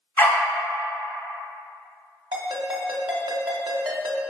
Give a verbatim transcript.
(no speech)